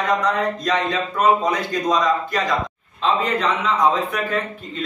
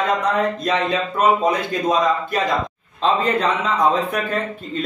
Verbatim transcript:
जाता है या इलेक्टोरल कॉलेज के द्वारा किया जाता है। अब ये जानना आवश्यक है कि